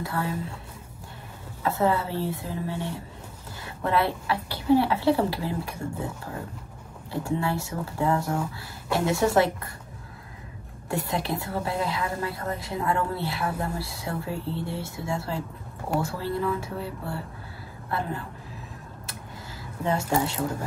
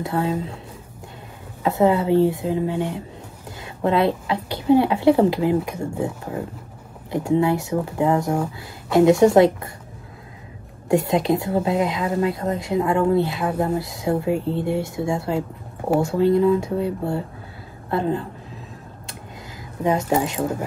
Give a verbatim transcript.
time. I feel like I haven't used her in a minute. But I, I've given it, I feel like I'm giving it because of this part. It's a nice silver bedazzle. And this is like the second silver bag I had in my collection. I don't really have that much silver either, so that's why I'm also hanging on to it. But I don't know. That's that shoulder bag.